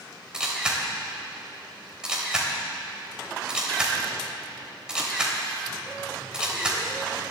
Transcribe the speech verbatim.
(no speech)